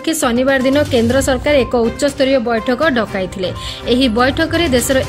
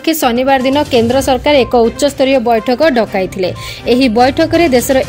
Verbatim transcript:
कि शनिवार दिन केंद्र सरकार एक उच्चस्तरीय बैठक डकाई बैठक में देशर